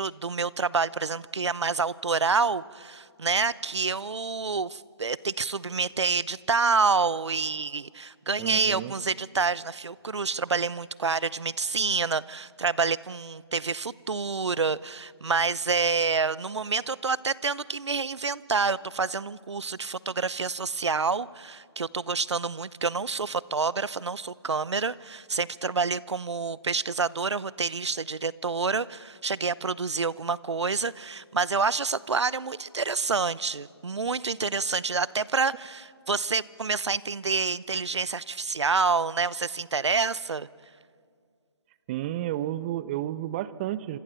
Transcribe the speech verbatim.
do meu trabalho, por exemplo, que é mais autoral, né, que eu tenho que submeter edital e ganhei uhum. alguns editais na Fiocruz, trabalhei muito com a área de medicina, trabalhei com T V Futura, mas é, no momento eu estou até tendo que me reinventar, eu estou fazendo um curso de fotografia social, que eu estou gostando muito, porque eu não sou fotógrafa, não sou câmera, sempre trabalhei como pesquisadora, roteirista, diretora, cheguei a produzir alguma coisa, mas eu acho essa tua área muito interessante, muito interessante, até para você começar a entender inteligência artificial, né? Você se interessa? Sim, eu uso, eu uso bastante